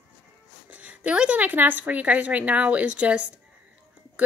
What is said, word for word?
The only thing I can ask for you guys right now is just